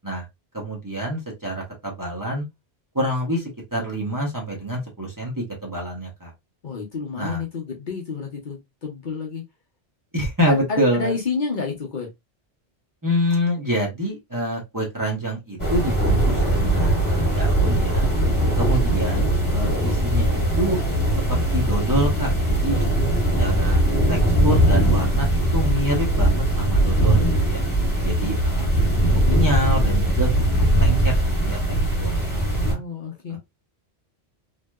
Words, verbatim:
Nah, kemudian secara ketebalan kurang lebih sekitar lima sampai dengan sepuluh senti ketebalannya, Kak. Wah, itu lumayan Nah itu, gede itu berarti itu, tebel lagi. Iya, Ad ad ada betul. isinya nggak itu kue? Mmm, jadi, eee, kue keranjang itu dibungkus dengan, eee, daun ya, kemudian, eee, isinya itu seperti dodol, Kak. Jadi secara tekstur dan warna itu mirip banget sama dodol gitu ya. Jadi, eee, cukup kenyal dan juga cukup lengket gitu ya teksturnya. Nah, Oh, oke. e